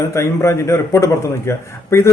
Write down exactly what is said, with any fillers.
ക്രൈംബ്രാഞ്ചിന്റെ report പുറത്തു നിൽക്കുക. അപ്പൊ ഇത്